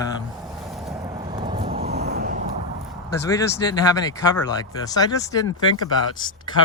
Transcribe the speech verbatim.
Um, because we just didn't have any cover like this. I just didn't think about cover.